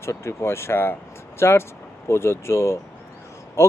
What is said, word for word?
ছত্রিশ পয়সা চার্জ প্রযোজ্য।